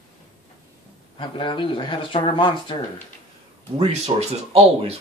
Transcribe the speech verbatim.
How could I lose? I had a stronger monster. Resources always